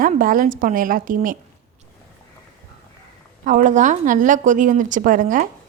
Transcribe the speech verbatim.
Balance பண்ணும் எல்லாத்தையுமே. அவ்வளோதான், நல்லா கொதி வந்துடுச்சு பாருங்கள்.